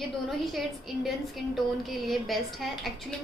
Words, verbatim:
ये दोनों ही shades Indian skin tone के लिए बेस्ट हैं। एक्चुअली